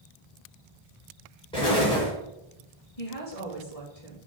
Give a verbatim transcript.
He has always loved him.